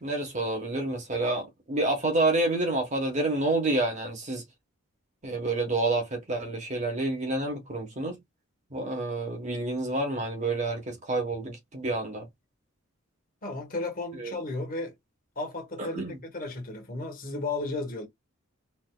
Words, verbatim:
Neresi olabilir? Mesela bir AFAD'ı arayabilirim. AFAD'a derim ne oldu yani? Hani siz e, böyle doğal afetlerle şeylerle ilgilenen bir kurumsunuz. Bu, e, bilginiz var mı? Hani böyle herkes kayboldu gitti bir anda. Tamam, telefon E, çalıyor ve AFAD'da te- sekreter açıyor telefonu. Sizi bağlayacağız diyor.